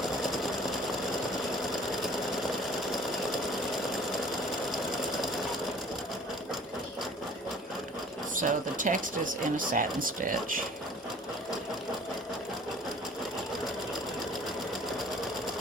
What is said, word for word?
So the text is in a satin stitch.